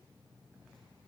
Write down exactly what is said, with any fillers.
(no speech)